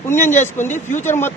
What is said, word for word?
పుణ్యం చేసుకుంది. ఫ్యూచర్ మొత్తం